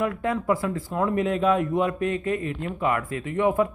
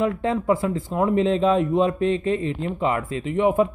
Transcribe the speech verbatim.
Ten percent discount मिलेगा यूआर पे के एटीएम कार्ड से। तो ये ऑफर